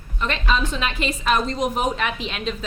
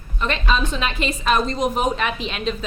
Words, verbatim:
Okay, um, so in that case, uh, we will vote at the end of the